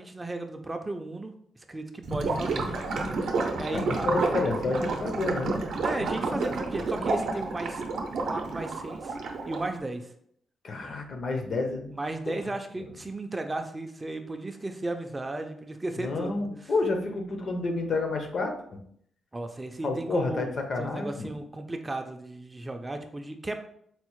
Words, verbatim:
na regra do próprio Uno, escrito que pode fazer. Aí, é, a gente fazer do jeito, só que esse tem o mais quatro, mais seis e o mais dez. Caraca, mais dez? Mais dez, eu acho que se me entregasse isso aí, podia esquecer a amizade, podia esquecer não, tudo. Pô, já fico puto quando Deus me entrega mais quatro. Nossa, esse oh, tem, porra, como, tá de sacanagem. Tem um negocinho complicado de, de jogar, tipo, de, que é